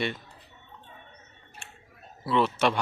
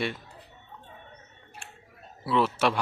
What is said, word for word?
গ্রোথটা